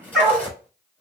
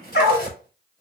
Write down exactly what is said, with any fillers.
(no speech)